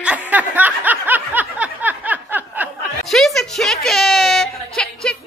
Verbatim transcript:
She's a chicken. Chick, chick.